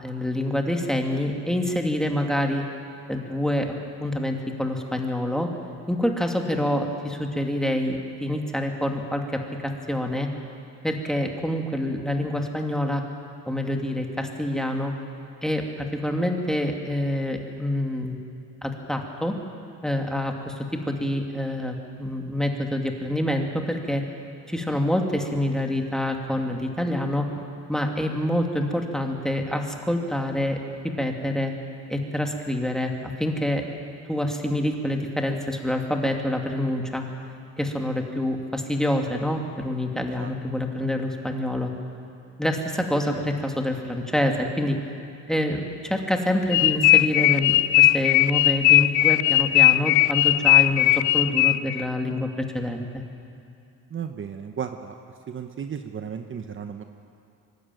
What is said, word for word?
in lingua dei segni e inserire magari, ehm, due appuntamenti con lo spagnolo. In quel caso però ti suggerirei di iniziare con qualche applicazione, perché comunque l la lingua spagnola, o meglio dire il castigliano, è particolarmente, ehm, mhmm, adatto, ehm, a questo tipo di, ehm, mhmm, metodo di apprendimento, perché ci sono molte similarità con l'italiano, ma è molto importante ascoltare, ripetere e trascrivere affinché tu assimili quelle differenze sull'alfabeto e la pronuncia che sono le più fastidiose, no, per un italiano che vuole apprendere lo spagnolo. La stessa cosa nel caso del francese, quindi, ehm, cerca sempre di inserire le queste nuove lingue piano piano quando già hai uno zoccolo duro della lingua precedente. Va bene, guarda, questi consigli sicuramente mi saranno mo